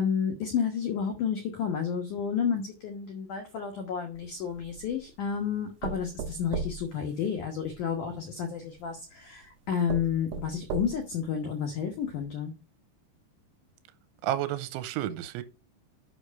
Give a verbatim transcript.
ähm, ist mir tatsächlich überhaupt noch nicht gekommen. Also so, ne, man sieht den, den Wald vor lauter Bäumen nicht so mäßig. Ähm, aber das ist, das ist eine richtig super Idee. Also ich glaube auch, das ist tatsächlich was, ähm, was ich umsetzen könnte und was helfen könnte. Aber das ist doch schön. Deswegen